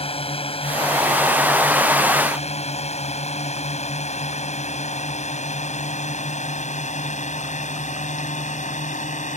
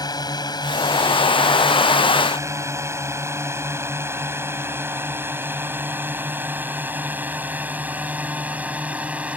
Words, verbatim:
(no speech)